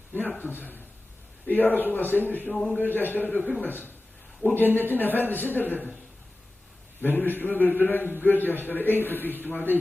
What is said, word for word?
Ne yaptın sen? Ya Resulallah senin üstüne onun gözyaşları dökülmesin. O cennetin efendisidir dedi. Benim üstüme dökülen gözyaşları en kötü ihtimalle